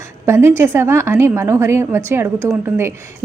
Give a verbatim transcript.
బంధించేశావా అని మనోహరి వచ్చి అడుగుతూ ఉంటుంది.